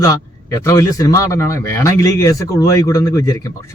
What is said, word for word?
എത്ര വലിയ സിനിമ നടനാണ്, വേണമെങ്കിൽ ഈ കേസൊക്കെ ഒഴിവായിക്കൂടെ എന്നൊക്കെ വിചാരിക്കും. പക്ഷെ